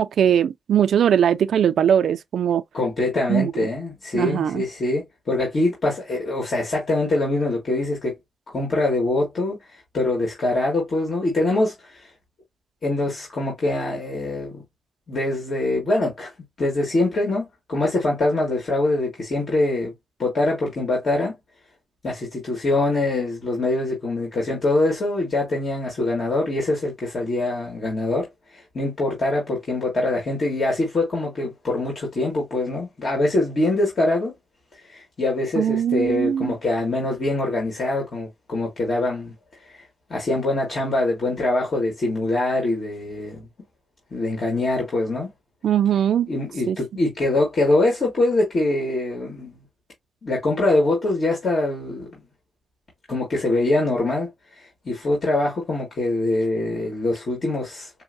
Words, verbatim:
como que mucho sobre la ética y los valores, como, Completamente, como- ¿eh? Sí, ajá, sí, sí. Porque aquí pasa, eh, o sea, exactamente lo mismo, lo que dices que compra de voto, pero descarado, pues, ¿no? Y tenemos en los, como que, ah, eh, desde, bueno, desde siempre, ¿no? Como ese fantasma del fraude de que siempre votara por quien votara, las instituciones, los medios de comunicación, todo eso ya tenían a su ganador y ese es el que salía ganador. No importara por quién votara la gente y así fue como que por mucho tiempo, pues, ¿no? A veces bien descarado y a veces este, mm, como que al menos bien organizado, como, como que daban, hacían buena chamba, de buen trabajo de simular y de, de engañar, pues, ¿no? ujú, Y, y, sí, tu- sí. y quedó, quedó eso, pues, de que la compra de votos ya está como que se veía normal y fue trabajo como que de los últimos